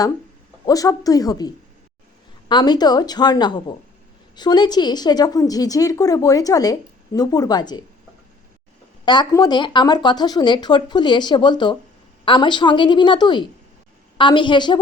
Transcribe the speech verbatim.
ওসব তুই হবি, আমি তো ঝর্ণা হব। শুনেছি সে যখন ঝিঝির করে বয়ে চলে নুপুর বাজে। এক মনে আমার কথা শুনে ঠোঁট ফুলিয়ে সে বলতো, আমায় সঙ্গে নিবি না তুই? আমি হেসে